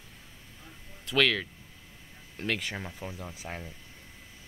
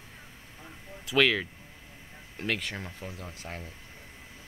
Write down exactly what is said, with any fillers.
It's weird. Make sure my phone's on silent.